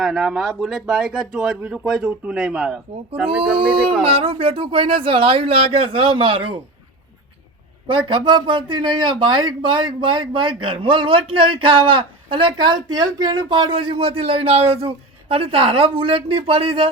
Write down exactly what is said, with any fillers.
ના મારા bullet bike જ જોવા, બીજું કોઈ જોતું નહીં મારે. મારું બેટું કોઈને ચડાયું લાગે છે મારું, કોઈ ખબર પડતી નહીં. આ બાઈક બાઈક બાઈક બાઈક ઘરમાં લોટ નહીં ખાવા, અને કાલ તેલ પેણું પાડોશીમાંથી લઈને આવ્યો છું, અને તારા બુલેટની પડી છે.